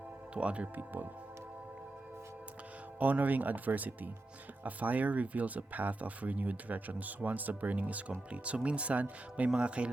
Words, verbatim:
to other people. Honoring adversity. A fire reveals a path of renewed directions once the burning is complete. So minsan, may mga kailangan